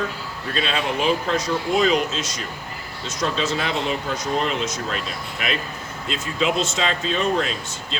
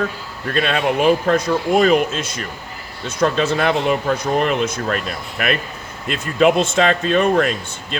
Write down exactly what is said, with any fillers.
you're gonna have a low pressure oil issue. This truck doesn't have a low pressure oil issue right now, okay? If you double stack the O-rings, give